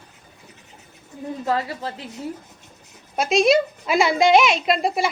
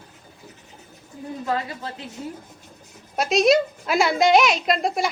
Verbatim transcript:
ભાગે પતી ગયું પતી ગયું અને અંદર એ ઈકણ તો પેલા